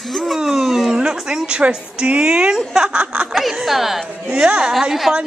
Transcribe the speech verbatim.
Hmm, looks interesting. Great fun. Yeah, how you find